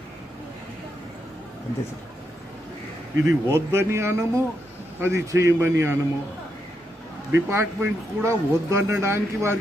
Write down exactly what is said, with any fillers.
అంతే సార్. ఇది వద్దని అనమో అది చేయమని అనమో డిపార్ట్మెంట్ కూడా వద్దనడానికి వారికి